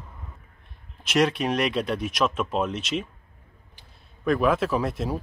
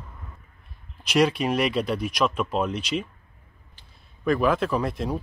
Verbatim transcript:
cerchi in lega da diciotto pollici. Poi guardate com'è tenuto